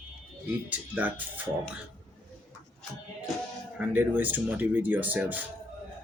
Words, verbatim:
Eat that frog. one hundred ways to motivate yourself.